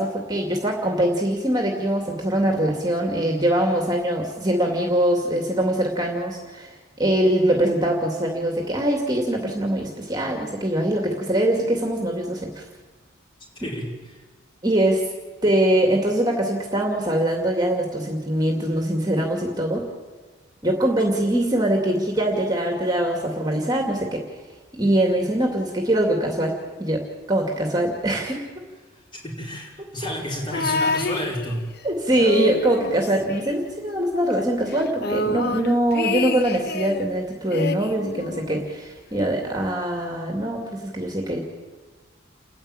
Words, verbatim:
Porque yo estaba convencidísima de que íbamos a empezar una relación, eh, llevábamos años siendo amigos, eh, siendo muy cercanos. Él me presentaba con sus amigos de que, ay, es que ella es una persona muy especial, no sé qué, yo, ay, lo que te gustaría decir que somos novios, no sé. Sí. Y este, entonces una ocasión que estábamos hablando ya de nuestros sentimientos, nos sinceramos y todo, yo convencidísima de que dije, ya, ya, ya, ahorita ya vamos a formalizar, no sé qué. Y él me dice, no, pues es que quiero algo casual. Y yo, ¿cómo que casual? O sea, que se está mencionando sola de esto. Sí, yo como que casual. Me dicen, sí, no, es una relación casual porque no, no, yo no veo la necesidad de tener el título de novios y que no sé qué. Y yo de, ah, no, pues es que yo sé que